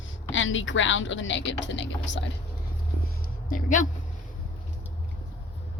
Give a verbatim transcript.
and the ground or the negative to the negative side. There we go.